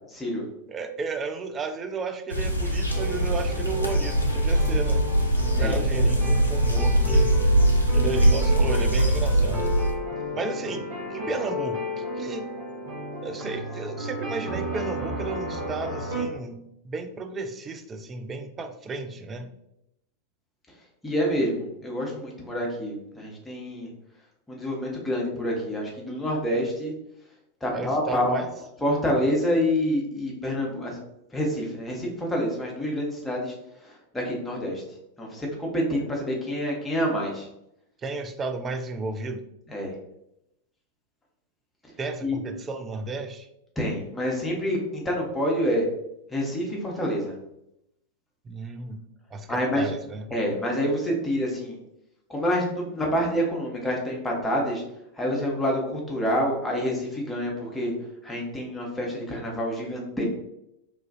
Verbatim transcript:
Ciro. É, é, eu, às vezes eu acho que ele é político, às vezes eu acho que ele é humorista. Podia ser, né? Ganhar um dinheirinho com o povo, porque ele é igual você falou, ele é bem engraçado. Mas assim, em Pernambuco, que, que, eu sei, eu sempre imaginei que Pernambuco era um estado assim, bem progressista, assim, bem pra frente, né? E é mesmo, eu gosto muito de morar aqui. A gente tem um desenvolvimento grande por aqui. Acho que do Nordeste tá pau a pau. Mais... Fortaleza e, e Pernambuco, Recife, né? Recife e Fortaleza, são as duas grandes cidades daqui do Nordeste. Então, sempre competindo para saber quem é, quem é a mais. Quem é o estado mais desenvolvido? É. Tem essa e... competição no Nordeste? Tem, mas sempre quem está no pódio é Recife e Fortaleza. Hum, as capitais, aí, mas, né? É, mas aí você tira assim, como elas na parte econômica elas estão empatadas, aí você vai pro lado cultural, aí Recife ganha, porque a gente tem uma festa de carnaval gigante.